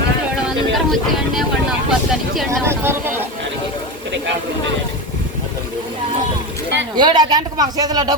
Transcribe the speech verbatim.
అందరం వచ్చి ఎండే ఉన్నాం, పొద్దు నుంచి ఎండే ఉన్నాం. ఏడా గంటకు మాకు చేతిలో డబ్బు